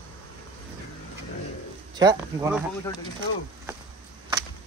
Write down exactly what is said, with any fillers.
Cek, gua nak.